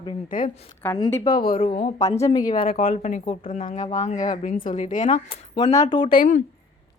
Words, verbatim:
அப்படின்ட்டு. கண்டிப்பாக வருவோம். பஞ்சமிக்கு வேறு கால் பண்ணி கூப்பிட்ருந்தாங்க வாங்க அப்படின்னு சொல்லிட்டு. ஏன்னா ஒன் ஆர் டூ டைம்